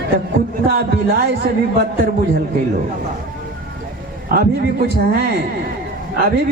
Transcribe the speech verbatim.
तो कुत्ता बिलाई से भी बदतर बुझल के लोग अभी भी कुछ हैं, अभी भी